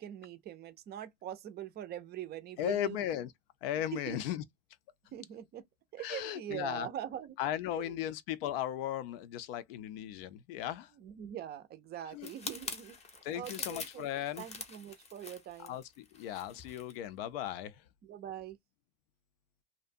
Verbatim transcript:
can meet him. It's not possible for everyone. Even Amen. Amen. Yeah, yeah. I know Indians people are warm, just like Indonesian. Yeah. Yeah, exactly. Thank you so Okay, much, so friend. thank you so much for your time. I'll see. Yeah, I'll see you again. Bye bye. Bye bye.